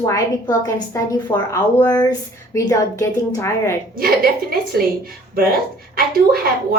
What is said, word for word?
Why people can study for hours without getting tired? Yeah, definitely. But I do have one